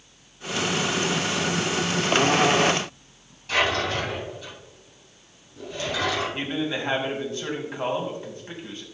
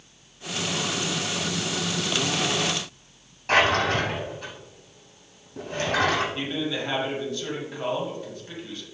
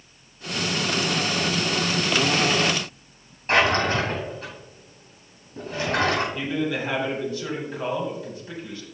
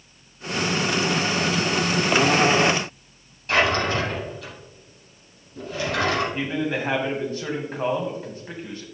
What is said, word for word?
Even in the habit of inserting column of conspicuous